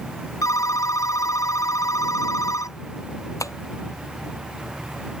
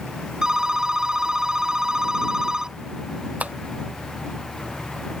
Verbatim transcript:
(no speech)